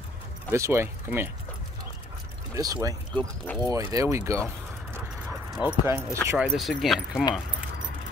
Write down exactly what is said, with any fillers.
This way. Come here. This way. Good boy. There we go. Okay, let's try this again. Come on.